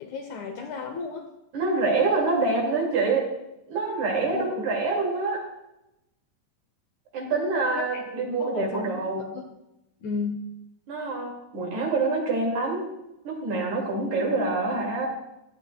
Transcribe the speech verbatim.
Chị thấy xài trắng da lắm luôn á. Nó rẻ và nó đẹp nữa chị. Nó rẻ, đúng rẻ luôn á. Em tính uh, đi mua về bộ đồ. Ừ. Nó quần áo của nó nó trend lắm. Lúc nào nó cũng kiểu là hả